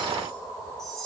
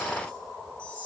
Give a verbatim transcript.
(no speech)